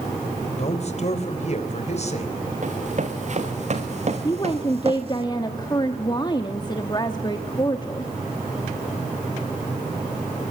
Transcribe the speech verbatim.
Don't stir from here, for his sake. You went and gave Diana currant wine instead of raspberry cordial.